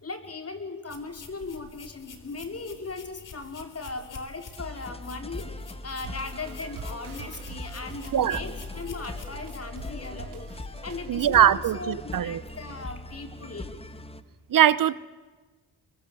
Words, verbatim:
Like even in commercial motivation, many influencers promote uh, products for uh, money uh, rather than honesty and Yeah, makes them advice unreliable. And this is yeah, also totally agree. impacts the people. Yeah, I totally